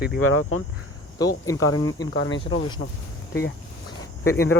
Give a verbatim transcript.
दीदी वाला कौन, तो इनकारन इनकारनेशन ऑफ विष्णु, ठीक है। फिर इंद्र